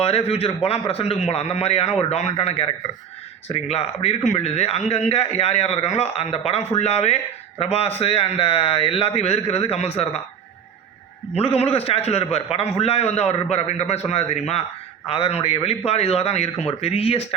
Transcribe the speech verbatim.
ஃபியூச்சருக்கு போகலாம், ப்ரெசென்ட்டுக்கும் போகலாம். அந்த மாதிரியான ஒரு டாமினண்ட்டான கேரக்டர். சரிங்களா? அப்படி இருக்கும் பொழுது அங்கங்கே யார் யாரெல்லாம் இருக்காங்களோ அந்த படம் ஃபுல்லாகவே பிரபாஸ் அண்ட் எல்லாத்தையும் எதிர்க்கிறது கமல் சார் தான். முழுக்க முழுக்க ஸ்டாச்சுவில் இருப்பார், படம் ஃபுல்லாகவே வந்து அவர் இருப்பார் அப்படின்ற மாதிரி சொன்னார் தெரியுமா? அதனுடைய வெளிப்பாடு இதுவாக தான் இருக்கும். ஒரு பெரிய